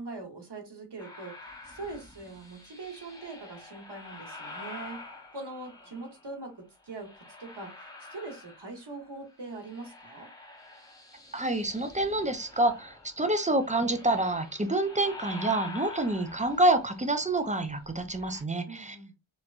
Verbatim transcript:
えを抑え続けると、ストレスやモチベーション低下が心配なんですよね。この気持ちとうまく付き合うコツとか、ストレス解消法ってありますか？はい、その点なんですが、ストレスを感じたら気分転換やノートに考えを書き出すのが役立ちますね。うんうん。